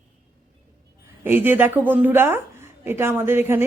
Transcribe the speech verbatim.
এই যে দেখো বন্ধুরা, এটা আমাদের এখানে